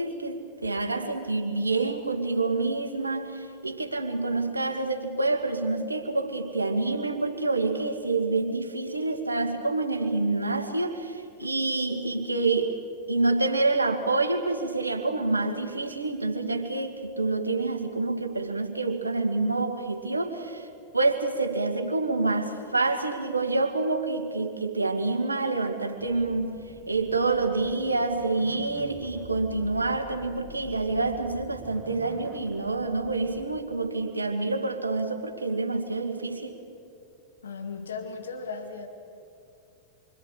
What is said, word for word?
que te haga sentir bien contigo misma y que también conozcas ese tipo de personas que como que te animen, porque oye que si es bien difícil estar así como en el gimnasio y, y que y no tener el apoyo, pues sería como más difícil. Entonces ya que tú lo tienes así como que personas que buscan el mismo objetivo, pues se te hace como más fácil, digo yo, como que, que, que te anima a levantarte eh, todos los días, seguir y continuar también, porque ya llevas hace bastantes años y no, no, buenísimo, y como que te admiro por todo eso porque es demasiado difícil. Ay, muchas, muchas gracias.